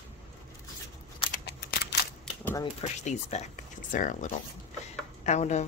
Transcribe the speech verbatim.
Let me push these back because they're a little out of